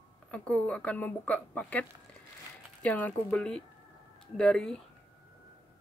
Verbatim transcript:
aku akan membuka paket yang aku beli dari